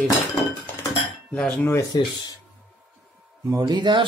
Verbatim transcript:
las nueces molidas.